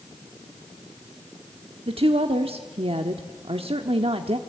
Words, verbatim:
The two others, he added, are certainly not dead.